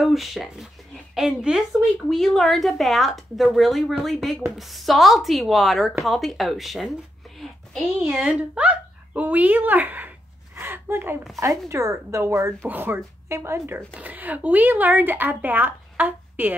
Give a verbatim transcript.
ocean. And this week we learned about the really, really big salty water called the ocean. And ah, we learned, look, I'm under the word board. I'm under. We learned about a fish.